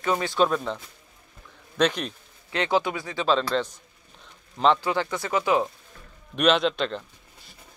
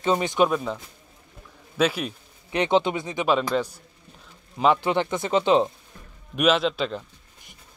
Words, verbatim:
কেউ মিস করবেন না। দেখি কে কত পিস নিতে পারেন ড্রেস। মাত্র থাকতেছে কত, দুই হাজার টাকা।